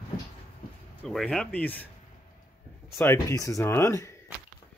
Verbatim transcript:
So I have these side pieces on.